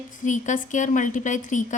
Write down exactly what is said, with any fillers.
three का square multiply three का